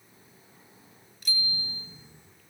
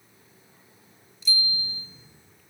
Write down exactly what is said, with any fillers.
(no speech)